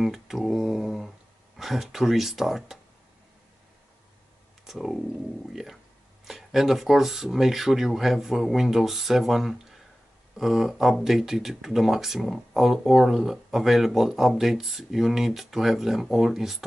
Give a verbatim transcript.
to to restart. So yeah, and of course make sure you have uh, Windows seven uh, updated to the maximum. All, all available updates, you need to have them all installed.